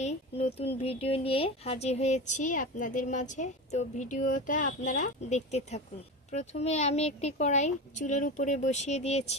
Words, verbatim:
নতুন ভিডিও নিয়ে হাজির হয়েছি আপনাদের মাঝে। তো ভিডিওটা আপনারা দেখতে থাকুন। প্রথমে আমি একটি কড়াই চুলার উপরে বসিয়ে দিয়েছি।